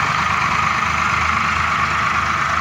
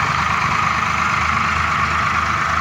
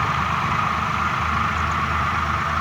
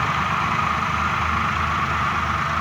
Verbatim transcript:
(no speech)